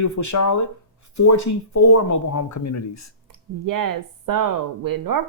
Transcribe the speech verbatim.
Beautiful Charlotte, forty-four mobile home communities. Yes, so with North